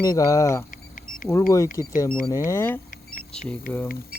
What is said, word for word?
개가 울고 있기 때문에 지금